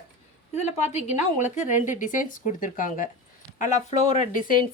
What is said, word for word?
இதில் பார்த்தீங்கன்னா உங்களுக்கு ரெண்டு டிசைன்ஸ் கொடுத்துருக்காங்க. நல்லா ஃப்ளோரல் டிசைன்ஸ்